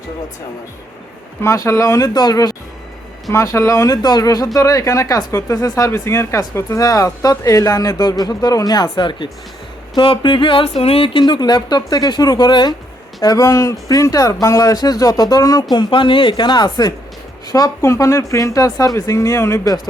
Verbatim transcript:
মাশাআল্লাহ উনি দশ বছর মাশাআল্লাহ উনি দশ বছর ধরে এখানে কাজ করতেছে, সার্ভিসিং এর কাজ করতেছে, অর্থাৎ এই লাইনে দশ বছর ধরে উনি আছে আর কি। তো প্রিভিয়ার্স উনি কিন্তু ল্যাপটপ থেকে শুরু করে এবং প্রিন্টার, বাংলাদেশের যত ধরনের কোম্পানি এখানে আছে সব কোম্পানির প্রিন্টার সার্ভিসিং নিয়ে উনি ব্যস্ত।